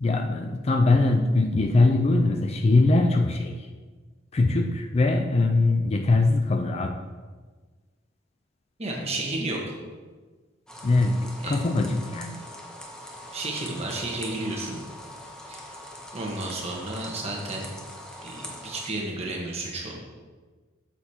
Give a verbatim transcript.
Ya tamam ben de yeterli görüyorum da mesela şehirler çok şey. Küçük ve em, yetersiz kalıyor abi. Ya şehir yok. Ne? E, Kasabacık yani. Şehir var, şehre giriyorsun. Ondan sonra zaten e, hiçbir yerini göremiyorsun çoğu.